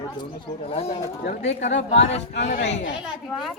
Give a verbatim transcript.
जल्दी करो, बारिश कम रही है।